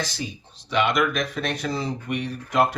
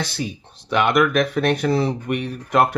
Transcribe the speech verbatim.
messy. The other definition we talked